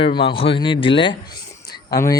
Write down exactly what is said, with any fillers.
মাংসখিনি দিলে আমি